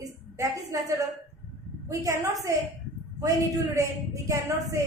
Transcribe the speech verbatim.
is, that is natural. We cannot say when it will rain. We cannot say